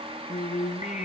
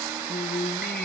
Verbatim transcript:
We will meet.